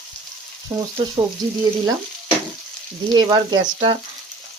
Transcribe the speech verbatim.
সমস্ত সবজি দিয়ে দিলাম, দিয়ে এবার গ্যাসটা